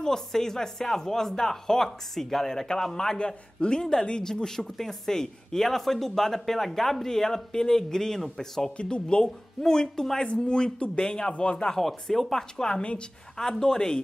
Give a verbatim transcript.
vocês vai ser a voz da Roxy, galera, aquela maga linda ali de Mushoku Tensei. E ela foi dublada pela Gabriela Pellegrino, pessoal, que dublou muito, mas muito bem a voz da Roxy. Eu particularmente adorei.